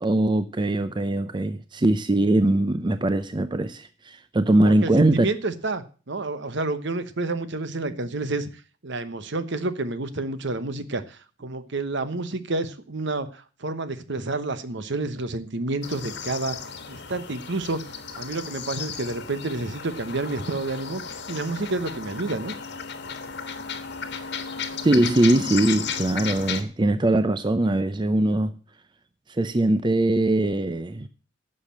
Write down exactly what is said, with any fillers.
Okey, okey, okey. Sí, sí, mm, me parece, me parece. Lo tomaré en Porque el cuenta. sentimiento está, ¿no? O o sea, lo que uno expresa muchas veces en las canciones es la emoción, que es lo que me gusta a mí mucho de la música, como que la música es una forma de expresar las emociones y los sentimientos de cada instante. Incluso a mí lo que me pasa es que de repente necesito cambiar mi estado de ánimo y la música es lo que me ayuda, ¿no? Sí, sí, sí, claro, tienes toda la razón. A veces uno se siente